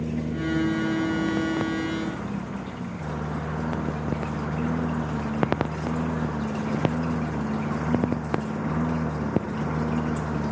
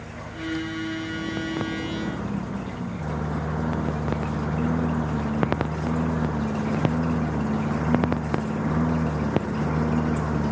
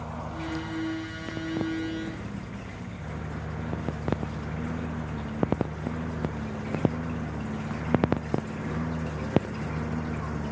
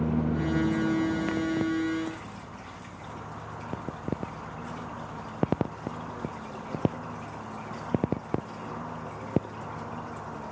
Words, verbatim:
(no speech)